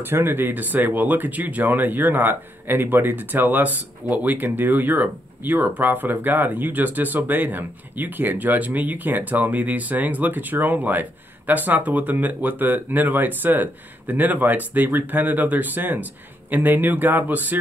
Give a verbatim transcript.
opportunity to say, well, look at you, Jonah. You're not anybody to tell us what we can do. You're a you're a prophet of God, and you just disobeyed him. You can't judge me. You can't tell me these things. Look at your own life. That's not the, what the what the Ninevites said. The Ninevites, they repented of their sins, and they knew God was serious.